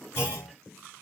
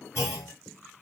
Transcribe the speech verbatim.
(no speech)